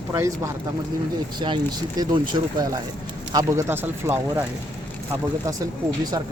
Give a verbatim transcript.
Price भारतामधली म्हणजे एकशे ऐंशी ते दोनशे रुपयाला आहे. हा बघत असाल फ्लावर आहे, हा बघत असेल कोबीसारखा